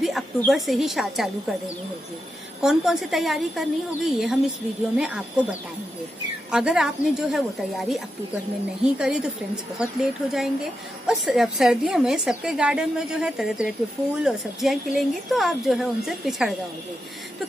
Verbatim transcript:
भी अक्टूबर से ही चालू कर देनी होगी। कौन कौन सी तैयारी करनी होगी ये हम इस वीडियो में आपको बताएंगे। अगर आपने जो है वो तैयारी अक्टूबर में नहीं करी तो फ्रेंड्स बहुत लेट हो जाएंगे। और सर्दियों में सबके गार्डन में जो है तरह तरह के फूल और सब्जियां खिलेंगी तो आप जो है उनसे पिछड़ जाओगे। तो